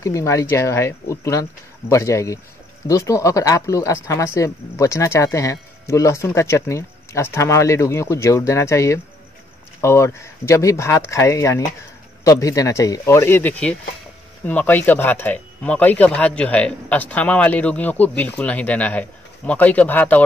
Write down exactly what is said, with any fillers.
की बीमारी जो है वो तुरंत बढ़ जाएगी। दोस्तों, अगर आप लोग अस्थमा से बचना चाहते हैं तो लहसुन का चटनी अस्थमा वाले रोगियों को जरूर देना चाहिए, और जब भी भात खाए यानी तब भी देना चाहिए। और ये देखिए मकई का भात है, मकई का भात जो है अस्थमा वाले रोगियों को बिल्कुल नहीं देना है। मकई का भात और